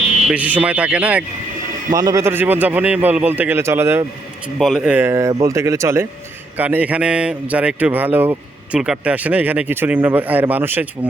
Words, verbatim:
বেশি সময় থাকে না, এক মানবেতর জীবনযাপনই বলতে গেলে চলা যাবে বলে বলতে গেলে চলে। কারণ এখানে যারা একটু ভালো চুল কাটতে আসে না, এখানে কিছু নিম্ন আয়ের মানুষই